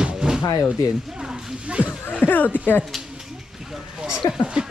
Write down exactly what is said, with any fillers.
好了，它有点，有点像。